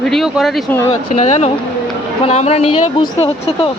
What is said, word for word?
Video করারই সময় পাচ্ছি না জানো, মানে আমরা নিজেরা বুঝতে হচ্ছে তো।